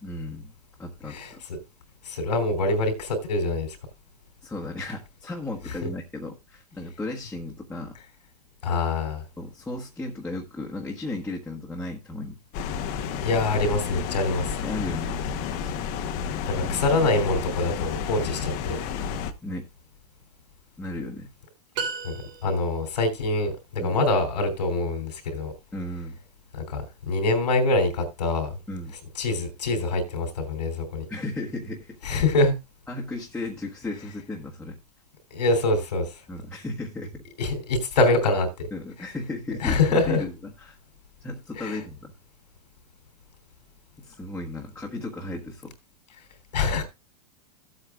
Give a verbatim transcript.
うん。あったあった。すそれはもうバリバリ腐ってるじゃないですか。そうだね。サーモンとかじゃないけど、なんかドレッシングとか、あそうソース系とかよく、なんか一年切れてるのとかないたまに。あ、いやーあります、めっちゃあります。あるよなんか腐らないものとかだと放置しちゃって、ね。ね。なるよね。なんかあの最近だからまだあると思うんですけど、うん。なんかにねんまえぐらいに買ったうん。チーズチーズ入ってます、多分冷蔵庫に。軽くして熟成させてんだ、それ。いや、そうですそうです。うん。い、いつ食べようかなって。うん。食べるんだ。ちゃんと食べるんだ。すごいな。カビとか生えてそう。